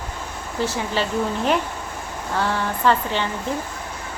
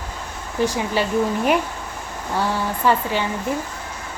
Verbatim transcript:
पेशंटला घेऊन हे सासरे आणतील